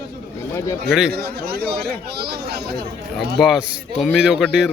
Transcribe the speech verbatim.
అబ్బాస్ తొమ్మిది ఒకటి